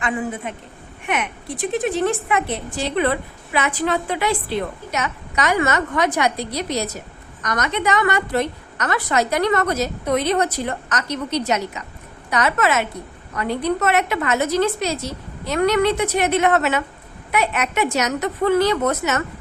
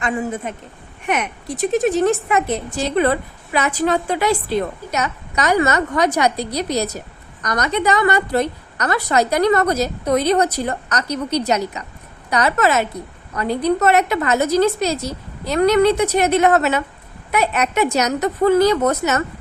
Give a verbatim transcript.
আনন্দ থাকে। হ্যাঁ, কিছু কিছু জিনিস থাকে যেগুলোর প্রাচীনত্বটাই শ্রেয়। এটা কাল মা ঘর ঝাড়তে গিয়ে পেয়েছে। আমাকে দেওয়া মাত্রই আমার শয়তানি মগজে তৈরি হচ্ছিল আঁকিবুকির জালিকা। তারপর আর কি, অনেকদিন পর একটা ভালো জিনিস পেয়েছি, এমনি এমনি তো ছেড়ে দিলে হবে না। তাই একটা জ্যান্ত ফুল নিয়ে বসলাম